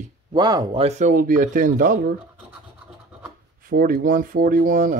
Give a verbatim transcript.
Wow, I thought it would be a ten dollar. forty-one forty-one.